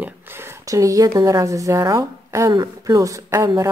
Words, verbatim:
Czyli jeden razy zero, m plus m